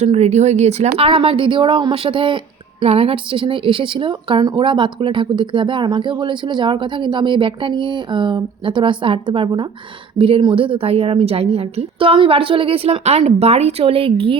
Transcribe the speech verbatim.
Ready হয়ে গিয়েছিলাম। আর আমার দিদি ওরাও আমার সাথে রানাঘাট স্টেশনে এসেছিলো, কারণ ওরা বাতকুলা ঠাকুর দেখতে যাবে। আর আমাকেও বলেছিল যাওয়ার কথা, কিন্তু আমি এই ব্যাগটা নিয়ে এত রাস্তা হাঁটতে পারবো না ভিড়ের মধ্যে, তো তাই আর আমি যাইনি আর কি। তো আমি বাড়ি চলে গিয়েছিলাম। অ্যান্ড বাড়ি চলে গিয়ে